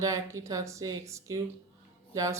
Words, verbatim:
একই থাকছে x cube plus